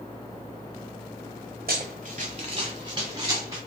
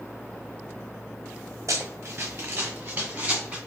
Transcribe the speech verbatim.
(no speech)